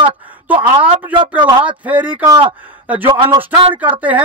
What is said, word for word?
तो आप जो प्रभात फेरी का जो अनुष्ठान करते हैं